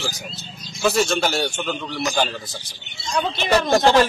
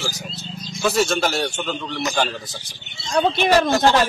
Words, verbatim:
कसरी जनताले स्वतन्त्र रूपले मतदान गर्न सक्छ अब के गर्नुहुन्छ